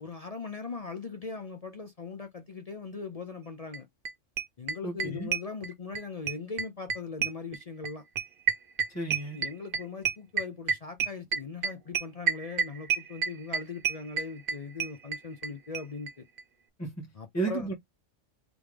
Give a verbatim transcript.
ஒரு அரை மணி நேரமா அழுதுகிட்டே அவங்க பாட்டுல சவுண்டா கத்திக்கிட்டே வந்து போதனை பண்றாங்க. எங்களுக்கு ஓகே. இது இதெல்லாம் இதுக்கு முன்னாடி நாங்க எங்கேயுமே பார்த்ததில்ல இந்த மாரி விஷயங்கள்லாம். சரிங்க. எங்களுக்கு ஒரு மாரி தூக்கி வாரி போட்டு ஷாக் ஆயிருச்சு. என்னடா இப்படி பண்றாங்களே! நம்மள கூட்டு வந்து இவங்க அழுதுகிட்டு இருக்காங்களே! இது இது ஃபங்ஷன் சொல்லிட்டு அப்டின்ட்டு. எதுக்கு அப்புறம் ப